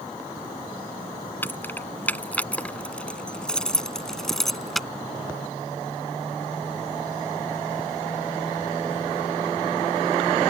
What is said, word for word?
(no speech)